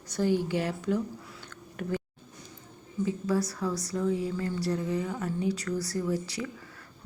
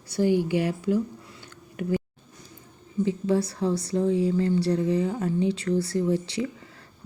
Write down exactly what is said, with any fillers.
so ఈ గ్యాప్లో big boss హౌస్లో ఏమేమి జరిగాయో అన్నీ చూసి వచ్చి